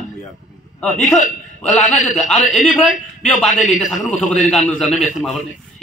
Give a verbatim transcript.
बेखौ लाना दोनदो आरो बेनिफ्राय बेयाव बादायलायनो थांगोन गथ' गथायनि गान रोजाबनाय मेथाइ माबानाय